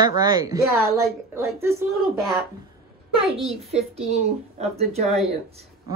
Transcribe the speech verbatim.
that right? Yeah, like like this little bat might eat fifteen of the giants.